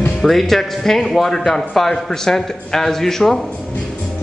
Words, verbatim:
Latex paint watered down five percent as usual.